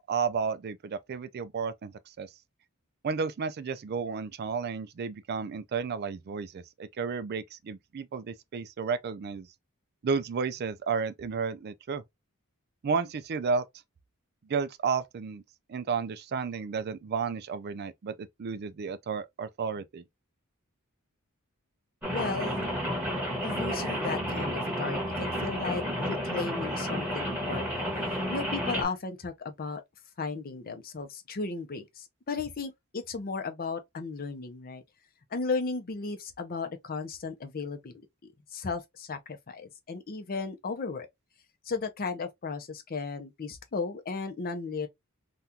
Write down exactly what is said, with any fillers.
about their productivity, worth, and success. When those messages go unchallenged, they become internalized voices. A career breaks give people the space to recognize those voices aren't inherently true. Once you see that, guilt often into understanding doesn't vanish overnight, but it loses the author- authority. Well, losing that kind of authority can feel like reclaiming something important. You know, people often talk about finding themselves during breaks, but I think it's more about unlearning, right? Unlearning beliefs about a constant availability, self sacrifice, and even overwork. So that kind of process can be slow and non